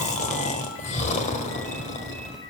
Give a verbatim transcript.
(no speech)